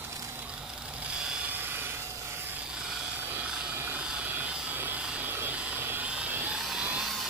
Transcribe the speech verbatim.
(no speech)